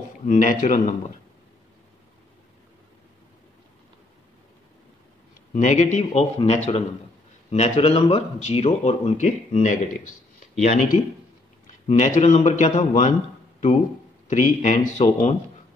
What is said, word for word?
natural number. Negative of natural number, natural number zero और उनके negatives, यानी कि नेचुरल नंबर क्या था, one two three and so on,